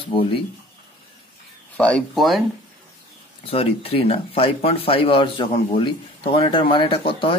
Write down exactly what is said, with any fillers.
बोली five point सरि three ना फाइव पॉइंट फाइव आवर्स जखन बोली तखन एटार मानेटा कत हय